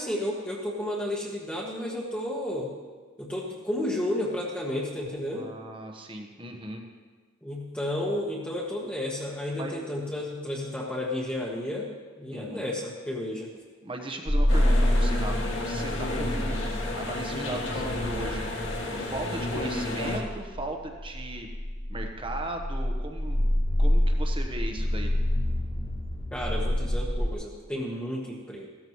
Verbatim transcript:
Sim, eu, eu tô como analista de dados, mas eu tô, eu tô como júnior praticamente, tá entendendo? Ah, sim. Uhum. Então, então eu tô nessa, ainda Mas, tentando trans- transitar para a área de engenharia e é uhum. nessa, peleja. Mas deixa eu fazer uma pergunta para você, Rafa. Você está como analista de dados falando hoje, por falta de conhecimento, falta de mercado? Como, como que você vê isso daí? Cara, eu vou te dizer uma coisa, tem muito emprego.